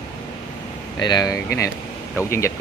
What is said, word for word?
Đây là cái này trụ chân vịt